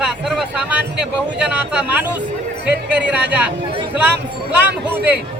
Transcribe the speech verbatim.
सर्वसामान्य बहुजनाचा माणूस शेतकरी राजा सुजलाम सुफलाम होऊ दे.